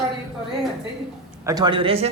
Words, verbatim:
અઠવાડિયું રહેશે